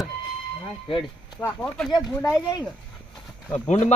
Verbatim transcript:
ready વાહ પર જે ભૂંડ આવી જાય ને ભૂંડ